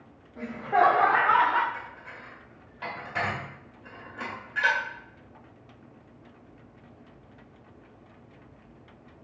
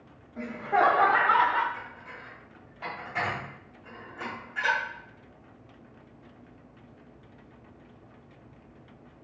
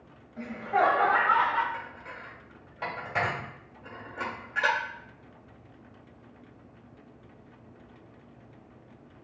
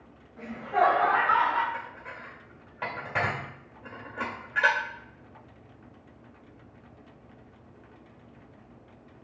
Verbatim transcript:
(no speech)